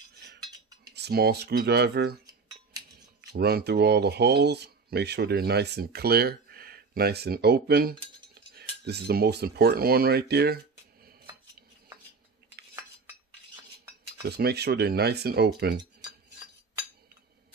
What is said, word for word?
small screwdriver, run through all the holes, make sure they're nice and clear, nice and open. This is the most important one right there. Just make sure they're nice and open.